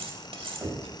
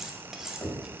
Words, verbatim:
(no speech)